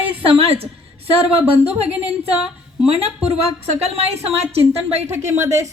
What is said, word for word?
समाज सर्व बंधू भगिनींचं मनपूर्वक सकलमाई समाज चिंतन बैठकीमध्ये